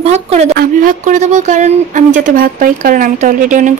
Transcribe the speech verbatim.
ভাগ করে দেবো। আমি ভাগ করে দেবো কারণ আমি যাতে ভাগ পাই, কারণ আমি তো অলরেডি অনেক